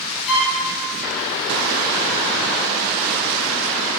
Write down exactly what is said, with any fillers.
(no speech)